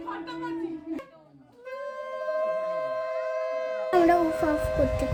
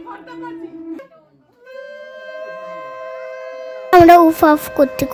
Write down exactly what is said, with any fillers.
আমরা উফ আফ করতে